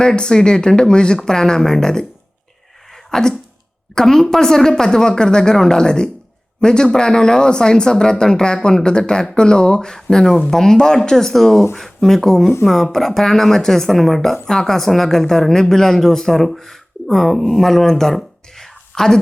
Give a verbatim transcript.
Third CD ఏంటంటే music ప్రాణాయామం అండి. అది అది కంపల్సరీగా ప్రతి ఒక్కరి దగ్గర ఉండాలి. అది మ్యూజిక్ ప్రాణాయంలో సైన్స్ ఆఫ్ బ్రెత్ అని ట్రాక్ వన్ ఉంటుంది. ట్రాక్ టూలో నేను బంబార్డ్ చేస్తూ మీకు ప్రాణాయామం చేస్తాను అనమాట. ఆకాశంలోకి వెళ్తారు, నిబ్బిలాలను చూస్తారు, మళ్ళీ ఉంటారు. అది